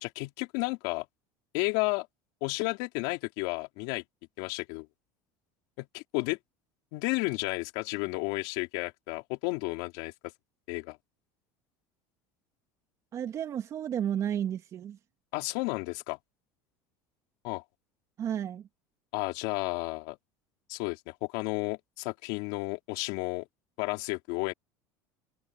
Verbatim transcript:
じゃ、結局なんか、映画、推しが出てない時は見ないって言ってましたけど、え、結構で出るんじゃないですか？自分の応援してるキャラクター。ほとんどなんじゃないですか？映画。あ、でもそうでもないんですよ。あ、そうなんですか。あはい。あ、あじゃあ、そうですね。他の作品の推しもバランスよく応援